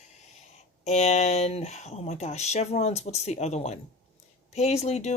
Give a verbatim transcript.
And, oh my gosh, Chevrons, what's the other one? Paisley do